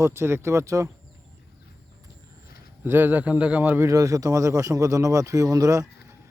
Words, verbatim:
হচ্ছে দেখতে পাচ্ছ। যে যেখান থেকে আমার ভিডিও দেখছো তোমাদেরকে অসংখ্য ধন্যবাদ প্রিয় বন্ধুরা।